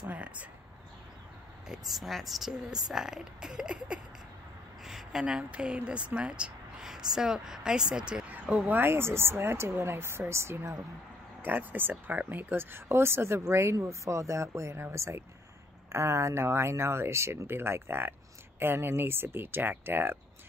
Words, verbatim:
slants. It slants to the side. And I'm paying this much. So I said to, oh, why is it slanted when I first, you know, got this apartment? He goes, oh, so the rain will fall that way. And I was like, uh, no, I know it shouldn't be like that. And it needs to be jacked up.